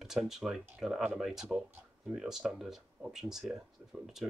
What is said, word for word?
potentially kind of animatable. Look at your standard options here. So if you want to